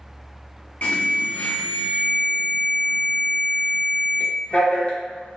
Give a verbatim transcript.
Happened